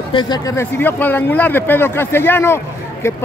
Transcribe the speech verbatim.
Pese a que recibió cuadrangular de Pedro Castellano,